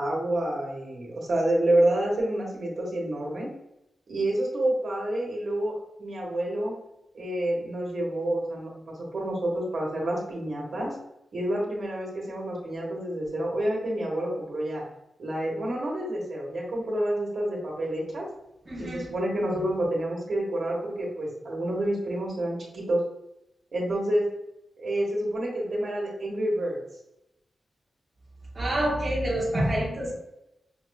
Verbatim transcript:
agua y, o sea, de de verdad hacen un nacimiento así enorme, y eso estuvo padre. Y luego mi abuelo, eh, nos llevó, o sea, nos pasó por nosotros para hacer las piñatas, y es la primera vez que hacemos las piñatas desde cero. Obviamente, mi abuelo compró ya la he bueno, no desde cero, ya compró las estas de papel hechas, y se Ujú. supone que nosotros lo teníamos que decorar porque, pues, algunos de mis primos eran chiquitos. Entonces, eh, se supone que el tema era de Angry Birds. Ah, ok, de los pajaritos.